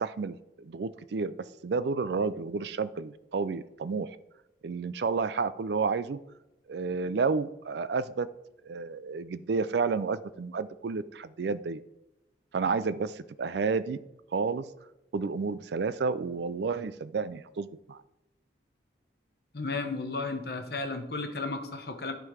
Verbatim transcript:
تستحمل ضغوط كتير، بس ده دور الراجل ودور الشاب القوي الطموح اللي ان شاء الله هيحقق كل اللي هو عايزه لو اثبت جديه فعلا واثبت انه قد كل التحديات دي. فانا عايزك بس تبقى هادي خالص، خد الامور بسلاسه، والله صدقني هتظبط معاك. تمام والله انت فعلا كل كلامك صح وكلام